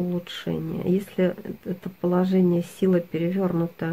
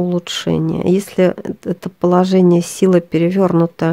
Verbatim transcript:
улучшение. Если это положение сила перевернутая